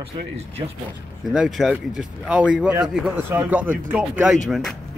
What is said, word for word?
Is just what? There's no choke. You just oh, you got yeah. the, you got the so you've got the you've got engagement. The,